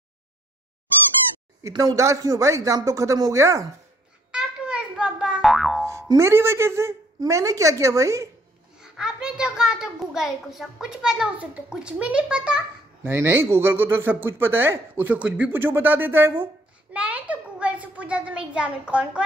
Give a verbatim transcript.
इतना उदास क्यों भाई, एग्जाम तो खत्म हो गया। बाबा मेरी वजह से? मैंने क्या किया भाई? आपने तो कहा तो गूगल को सब कुछ पता, उसे तो कुछ भी नहीं पता। नहीं नहीं, गूगल को तो सब कुछ पता है, उसे कुछ भी पूछो बता देता है वो। मैंने तो गूगल से पूछा था मैं एग्जाम में कौन कौन